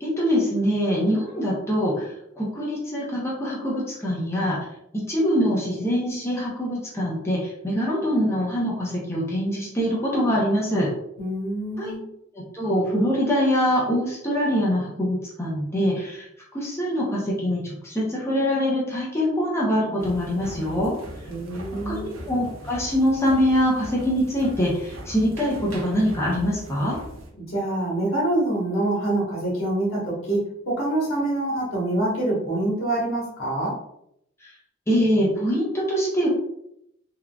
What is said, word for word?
えっとですね、日本だと国立科学博物館や一部の自然史博物館でメガロドンの歯の化石を展示していることがあります。うーん、だとフロリダやオーストラリアの博物館で複数の化石に直接触れられる体験コーナーがあることもありますよ。へ他え。にも昔のサメや化石について知りたいことが何かありますか？じゃあ、メガロドンの歯の化石を見たとき、他のサメの歯と見分けるポイントはありますか？えー、ポイントとして